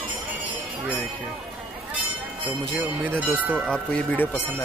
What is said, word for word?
ये देखिए। तो मुझे उम्मीद है दोस्तों आपको ये वीडियो पसंद